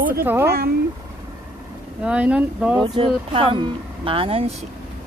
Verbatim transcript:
로즈팜. 여기는 로즈팜 만 원씩.